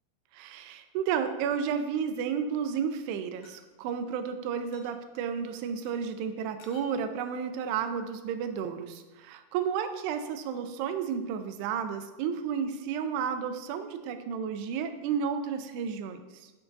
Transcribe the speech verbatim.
Então, eu já vi exemplos em feiras, como produtores adaptando sensores de temperatura para monitorar a água dos bebedouros. Como é que essas soluções improvisadas influenciam a adoção de tecnologia em outras regiões?